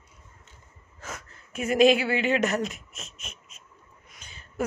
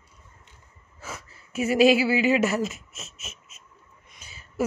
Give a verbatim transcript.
किसी ने एक वीडियो डाल दी